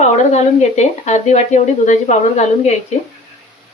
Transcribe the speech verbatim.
powder घालून घेते, अर्धी वाटी एवढी दुधाची पावडर घालून घ्यायची